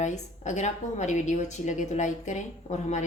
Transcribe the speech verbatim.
guys, अगर आपको हमारी वीडियो अच्छी लगे तो लाइक करें और हमारे